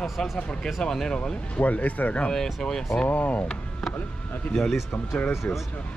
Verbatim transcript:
La salsa porque es habanero, ¿vale? ¿Cuál? ¿Esta de acá? La de cebolla, sí. Oh. ¿Vale? Aquí ya listo, muchas gracias.